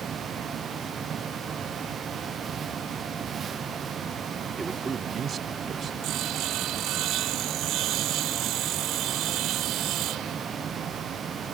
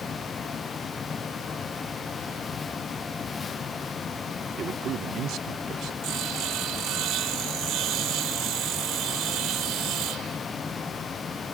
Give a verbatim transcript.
It would prove an innocent person.